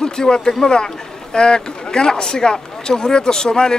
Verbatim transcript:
runtii waa degmada ganacsiga jamhuuriyadda Soomaaliya